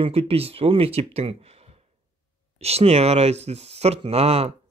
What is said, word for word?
кетпейсіз. Ол мектептің ішіне қарайсыз, сыртына,